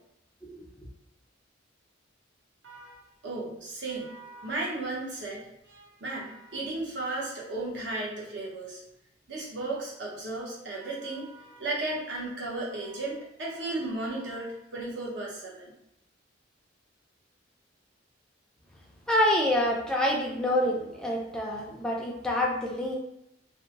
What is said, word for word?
Oh, same. Mine once said, "Ma'am, eating fast won't hide the flavors. This box observes everything like an uncover agent. I feel monitored twenty-four by seven. I uh, tried ignoring it, uh, but it tagged the link.